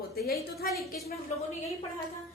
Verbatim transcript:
होते। यही तो था लिंकेज में, हम लोगों ने यही पढ़ा था।